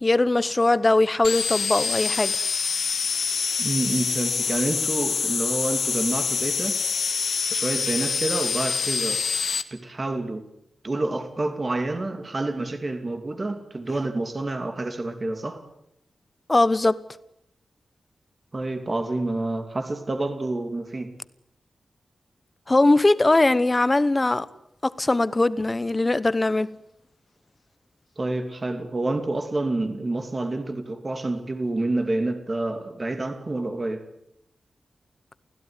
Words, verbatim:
يقروا المشروع ده ويحاولوا يطبقوا اي حاجه. امم فهمتك. يعني انتوا اللي هو انتوا جمعتوا داتا شوية بيانات كده، وبعد كده بتحاولوا تقولوا أفكار معينة لحل المشاكل الموجودة تدوها للمصانع أو حاجة شبه كده، صح؟ اه بالظبط. طيب عظيم، أنا حاسس ده برضه مفيد. هو مفيد اه، يعني عملنا اقصى مجهودنا يعني اللي نقدر نعمله. طيب حلو، هو انتوا أصلا المصنع اللي انتوا بتروحوه عشان تجيبوا منا بيانات ده بعيد عنكم ولا قريب؟